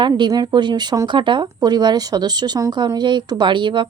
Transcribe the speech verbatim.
ডিমের সংখ্যাটা পরিবারের সদস্য সংখ্যা অনুযায়ী একটু বাড়িয়ে বা